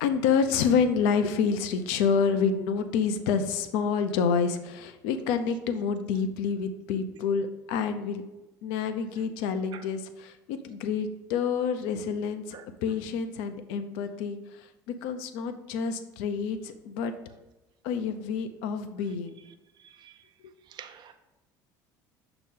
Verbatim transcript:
And that's when life feels richer. We notice the small joys. We connect more deeply with people and we navigate challenges with greater resilience, patience, and empathy. Becomes not just traits but a way of being.